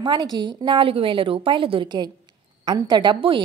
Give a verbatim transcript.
మనకి నాలుగు వేల రూపాయలు దొరికాయి. అంత డబ్బు